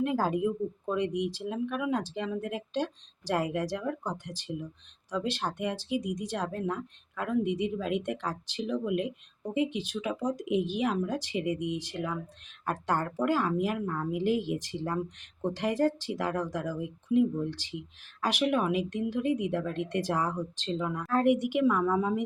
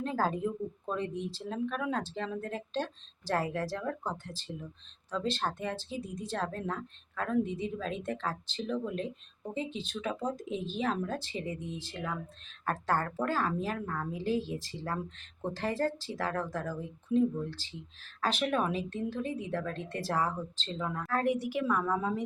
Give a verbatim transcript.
গাড়িও বুক করে দিয়েছিলাম, কারণ আজকে আমাদের একটা জায়গায় যাওয়ার কথা ছিল। তবে সাথে আজকে দিদি যাবে না, কারণ দিদির বাড়িতে কাজ ছিল বলে ওকে কিছুটা পথ এগিয়ে আমরা ছেড়ে দিয়েছিলাম। আর তারপরে আমি আর মা মিলেই গেছিলাম। কোথায় যাচ্ছি দাঁড়াও দাঁড়াও এক্ষুনি বলছি। আসলে অনেক দিন ধরেই দিদা বাড়িতে যাওয়া হচ্ছিল না, আর এদিকে মামা মামি